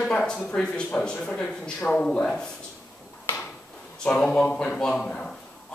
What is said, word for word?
back to the previous page. So if I go control left, so I'm on one point one now.